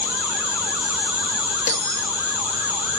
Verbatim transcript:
(no speech)